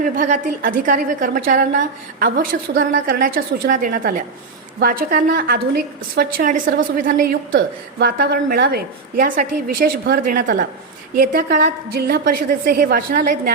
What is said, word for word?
विभागातील अधिकारी व कर्मचाऱ्यांना आवश्यक सुधारणा करण्याच्या सूचना देण्यात आल्या। वाचकांना आधुनिक, स्वच्छ आणि सर्व सुविधांनी युक्त वातावरण मिळावे यासाठी विशेष भर देण्यात आला। येत्या काळात जिल्हा परिषदेचे हे वाचनालय